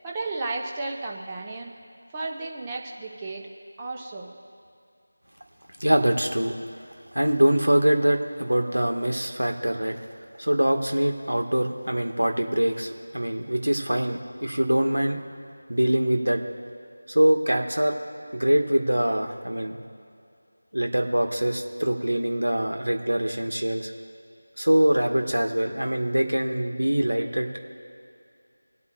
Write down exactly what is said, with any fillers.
but a lifestyle companion for the next decade or so. Yeah, that's true. And don't forget that about the mess factor, right? So dogs need outdoor, I mean potty breaks, I mean which is fine if you don't mind dealing with that. So cats are great with the, I mean litter boxes through cleaning the regular essentials. So rabbits as well. I mean they can be lighted